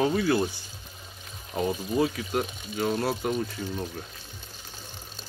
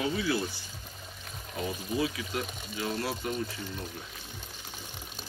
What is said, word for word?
вылилось, а вот в блоке-то говна-то очень много.